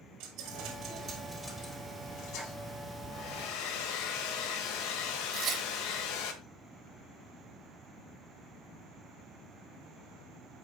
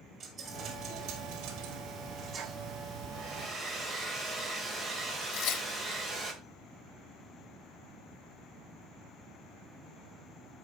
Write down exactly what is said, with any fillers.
(no speech)